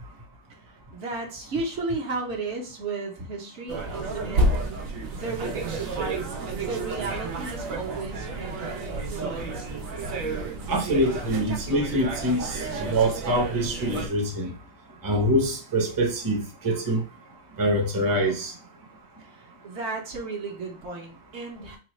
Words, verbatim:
That's usually how it is with history. And the, the reality is always Absolutely, it makes me think about how history is written and whose perspective getting prioritized. That's a really good point. And